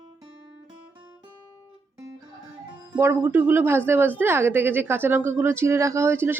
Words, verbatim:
বরবটিগুলো ভাজতে ভাজতে আগে থেকে যে কাঁচা লঙ্কাগুলো চিড়ে রাখা হয়েছিল